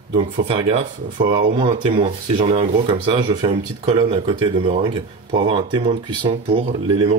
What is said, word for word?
Donc faut faire gaffe, faut avoir au moins un témoin. Si j'en ai un gros comme ça, je fais une petite colonne à côté de meringue pour avoir un témoin de cuisson pour l'élément